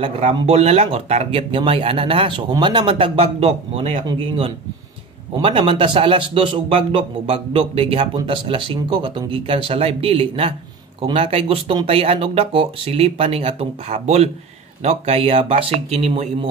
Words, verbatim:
Rambol na lang or target gamay ana na ha. So human naman tag bagdok mo na akong giingon. Human naman ta sa alas dos og bagdok mo bagdok day gihapon tas alas singko katong gikan sa live dili na. Kung na kay gustong tayan og dako silipan ning atong pahabol no kay uh, basig kini mo imo